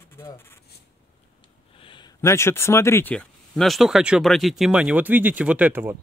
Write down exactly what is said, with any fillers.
Да. Значит, смотрите, на что хочу обратить внимание. Вот видите вот это вот.